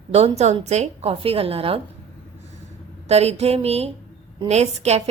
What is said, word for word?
दोन चमचे कॉफी घालणार आहोत. तर इथे मी नेसकॅफे